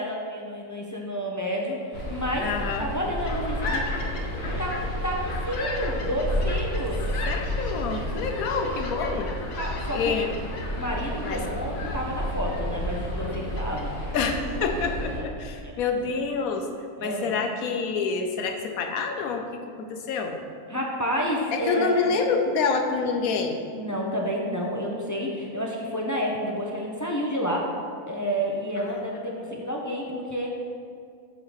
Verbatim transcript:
no, no ensino médio, mas uhum. Olha, não, tá, tá com filho, dois filhos. Sério? Que legal, que bom. Só que e... o marido mas... não tava na foto, né? Mas eu tava. Meu Deus, mas será que será que separaram? O que, que aconteceu? Rapaz, é que eu não me lembro dela com ninguém. Não, também não, eu não sei. Eu acho que foi na época, depois que a gente saiu de lá, é, e ela deve ter conseguido alguém, porque